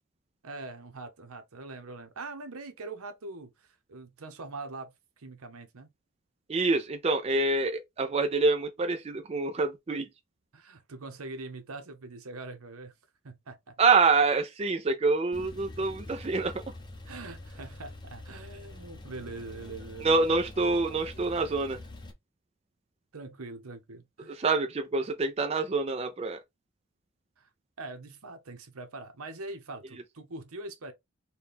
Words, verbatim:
É, um rato, um rato. Eu lembro, eu lembro. Ah, lembrei que era o rato uh, transformado lá quimicamente, né? Isso, então, é, a voz dele é muito parecida com a do Twitch. Tu conseguiria imitar se eu pedisse agora pra ver? Ah, sim, só que eu não tô muito afim, não. Beleza, beleza. Não, não, estou, não estou na zona. Tranquilo, tranquilo. Sabe, tipo, você tem que estar na zona lá pra... É, de fato, tem que se preparar. Mas e aí, fala, tu, tu curtiu a experiência?